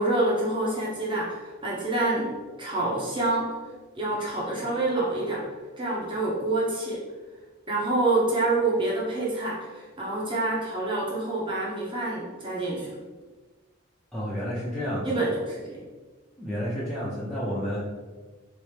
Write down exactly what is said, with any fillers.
热了之后下鸡蛋，把鸡蛋炒香，要炒的稍微老一点，这样比较有锅气。然后加入别的配菜，然后加调料之后把米饭加进去，哦，原来是这样子，基本就是这样。原来是这样子。那我们